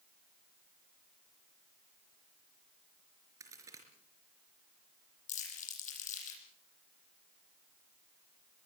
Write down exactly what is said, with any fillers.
(no speech)